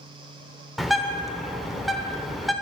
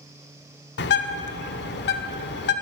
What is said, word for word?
(no speech)